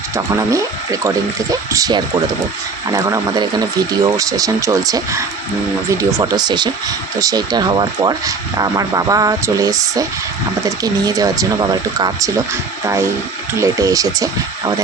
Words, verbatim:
তখন আমি রেকর্ডিং থেকে শেয়ার করে দেবো। আর এখন আমাদের এখানে ভিডিও সেশন চলছে, ভিডিও ফটো সেশন। তো সেইটা হওয়ার পর আমার বাবা চলে এসছে আমাদেরকে নিয়ে যাওয়ার জন্য। বাবার একটু কাজ ছিল তাই একটু লেটে এসেছে। আমাদের